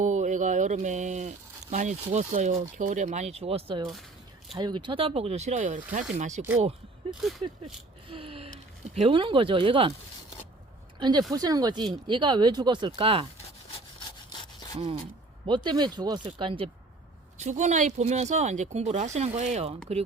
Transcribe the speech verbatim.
얘가 여름에 많이 죽었어요. 겨울에 많이 죽었어요. 다육이 쳐다보기도 싫어요. 이렇게 하지 마시고 배우는 거죠. 얘가 이제 보시는 거지. 얘가 왜 죽었을까? 어, 뭐 때문에 죽었을까? 이제 죽은 아이 보면서 이제 공부를 하시는 거예요. 그리고